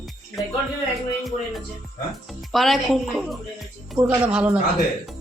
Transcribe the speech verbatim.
পাড়ায় খুব কলকাতা ভালো লাগে।